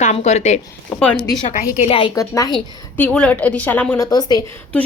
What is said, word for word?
काम करते. पण दिशा काही केले ऐकत नाही. ती उलट दिशाला म्हणत असते, तुझ्या